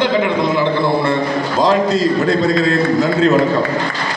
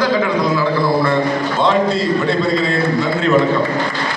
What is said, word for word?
கட்டடத்தில் நடக்கணும்னு வாழ்த்தி விடைபெறுகிறேன். நன்றி, வணக்கம்.